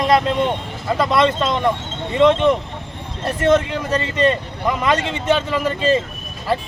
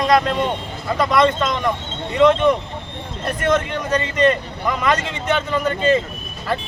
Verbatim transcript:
మేము అంతా భావిస్తూ ఉన్నాం. ఈరోజు ఎస్సీ వర్గీకరణ జరిగితే మా మాదిగ విద్యార్థులందరికీ